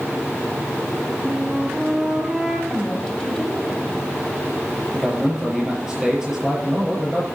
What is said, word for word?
The government for the United States is like, no, what the